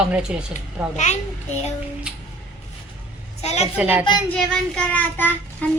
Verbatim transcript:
Congratulation. Proud. Thank you. चला तुम्ही पण जेवण करा आता.